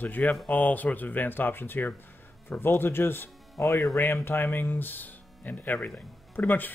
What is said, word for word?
You have all sorts of advanced options here for voltages, all your RAM timings, and everything. Pretty much